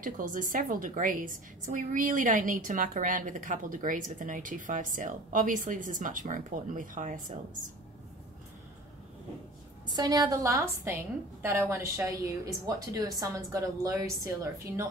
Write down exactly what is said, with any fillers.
There's several degrees, so we really don't need to muck around with a couple degrees with an zero two five cell. Obviously this is much more important with higher cells. So now the last thing that I want to show you is what to do if someone's got a low C I L or if you're not